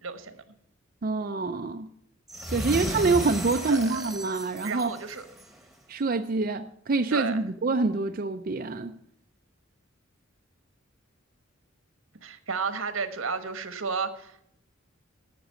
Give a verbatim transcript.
留下的。哦，就是因为他们有很多动漫嘛，然后我就是设计可以设计很多很多周边。然后它的主要就是说，